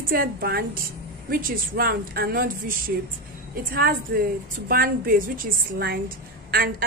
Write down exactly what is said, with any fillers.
band which is round and not V-shaped. It has the to band base which is lined, and